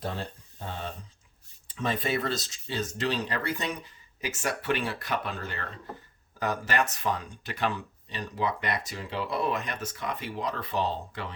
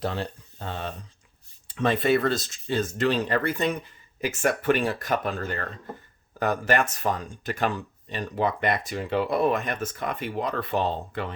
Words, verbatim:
done it. Uh, my favorite is is doing everything except putting a cup under there. Uh, that's fun to come and walk back to and go, oh, I have this coffee waterfall going.